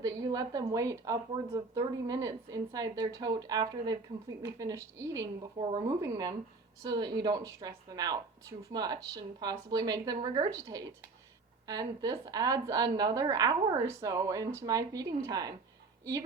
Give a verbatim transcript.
that you let them wait upwards of thirty minutes inside their tote after they've completely finished eating before removing them, so that you don't stress them out too much and possibly make them regurgitate. And this adds another hour or so into my feeding time. Even